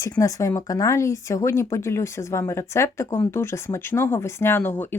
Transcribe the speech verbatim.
Всіх на своєму каналі. Сьогодні поділюся з вами рецептиком дуже смачного весняного і